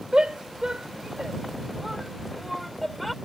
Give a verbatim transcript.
(no speech)